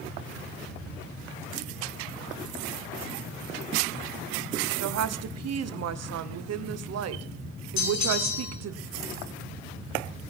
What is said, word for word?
Thou hast appeased my son within this light, in which I speak to thee.